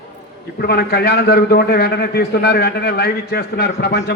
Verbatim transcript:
ఇప్పుడు మనకు కళ్యాణం జరుగుతూ ఉంటే వెంటనే తీస్తున్నారు, వెంటనే లైవ్ ఇచ్చేస్తున్నారు ప్రపంచం